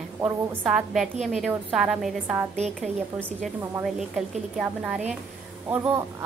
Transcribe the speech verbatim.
और वो साथ बैठी है मेरे और सारा मेरे साथ देख रही है प्रोसीजर कि मम्मा मैं ले कल के लिए क्या बना रहे हैं। और वो